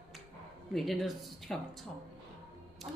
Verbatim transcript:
每天都是跳操。